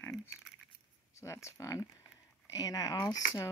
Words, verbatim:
So that's fun. And I also